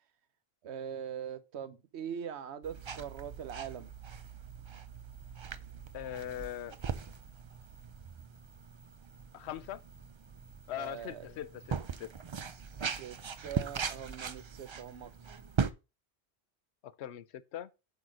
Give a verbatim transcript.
آه طب ايه عدد قارات العالم؟ آه خمسة. آه ستة آه ستة ستة ستة ستة. هم من ستة، هم أكتر أكتر من ستة.